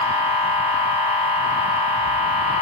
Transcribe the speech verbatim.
(no speech)